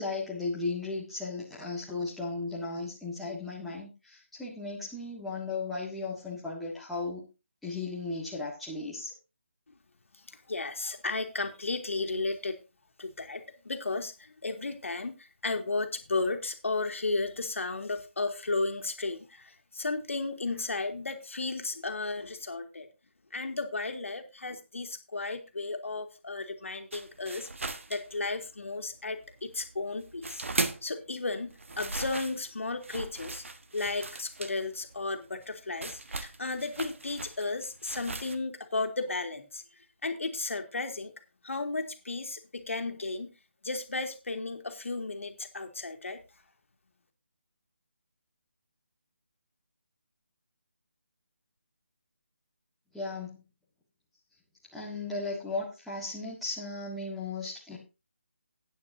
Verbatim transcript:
like the greenery itself uh, slows down the noise inside my mind. So it makes me wonder why we often forget how healing nature actually is. Yes, I completely related to that because every time I watch birds or hear the sound of a flowing stream, something inside that feels uh, resorted. And the wildlife has this quiet way of uh, reminding us that life moves at its own pace. So, even observing small creatures like squirrels or butterflies uh, that will teach us something about the balance. And it's surprising how much peace we can gain just by spending a few minutes outside, right? Yeah, and uh, like what fascinates uh, me most